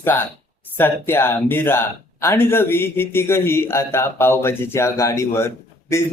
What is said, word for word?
सत्या, मीरा आणि रवी ही तिघही आता पावभाजीच्या गाडीवर